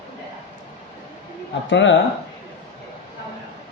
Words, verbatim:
আপনারা